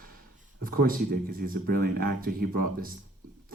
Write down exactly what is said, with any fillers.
Of course he did, because he's a brilliant actor. He brought this